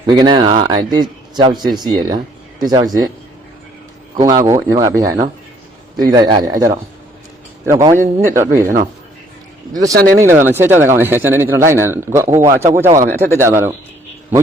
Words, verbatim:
为个呢啊，哎，这交些事呀，这交些，公阿哥你们个厉害喏，对待哎，哎这了，这了光是你这对的喏，这山顶那个呢，车交在干嘛呢？山顶那种来呢，我我照顾照顾，这这家的喽。